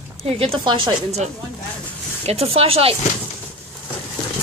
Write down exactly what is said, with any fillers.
Here, get the flashlight, Vincent. Get the flashlight.